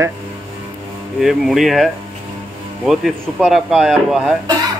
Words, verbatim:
ये मुड़ी है, बहुत ही सुपर आपका आया हुआ है।